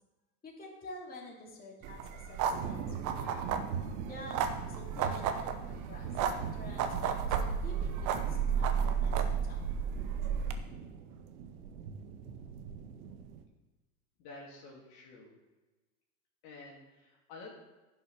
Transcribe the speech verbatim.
You can tell when a dessert has a satisfying The presentation and contrast transforms the living feels after the top. That is so true. And another